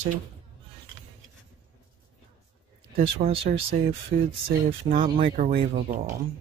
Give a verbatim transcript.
See? Dishwasher safe, food safe, not microwavable.